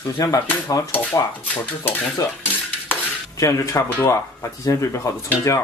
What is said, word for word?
首先把冰糖炒化，炒至枣红色，这样就差不多啊。把提前准备好的葱姜、